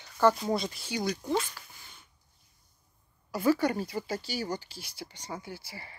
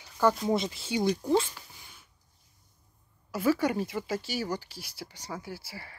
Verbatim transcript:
как может хилый куст выкормить вот такие вот кисти. Посмотрите.